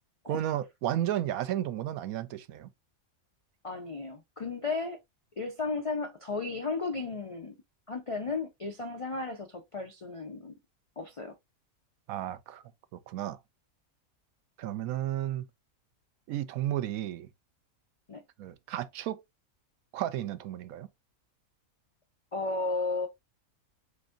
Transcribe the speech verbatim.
그거는 완전 야생 동물은 아니란 뜻이네요. 아니에요. 근데 일상생활, 저희 한국인한테는 일상생활에서 접할 수는 없어요. 아, 그, 그렇구나. 그러면은 이 동물이 네. 그 가축화돼 있는 동물인가요? 어,